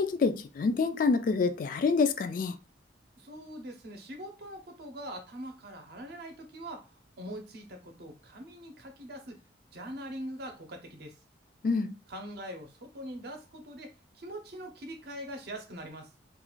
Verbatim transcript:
駅で気分転換の工夫ってあるんですかね？そうですね、仕事のことが頭から離れないときは、思いついたことを紙に書き出すジャーナリングが効果的です。うん。考えを外に出すことで気持ちの切り替えがしやすくなります。